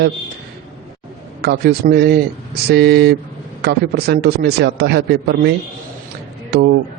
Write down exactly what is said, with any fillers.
काफ़ी उसमें से काफ़ी परसेंट उसमें से आता है पेपर में। तो